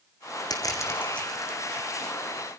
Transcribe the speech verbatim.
(no speech)